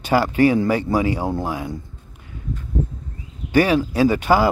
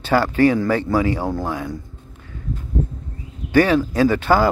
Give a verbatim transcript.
typed in make money online. Then in the title